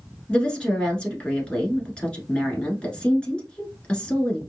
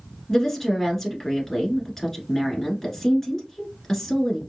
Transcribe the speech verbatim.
The visitor answered agreeably, with a touch of merriment that seemed to indicate a soul at